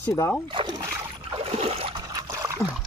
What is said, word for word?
Sit down.